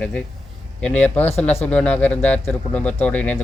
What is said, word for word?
என்னுடைய பர்சனலாக சொல்லுவனாக இருந்தால் திருக்குடும்பத்தோடு இணைந்து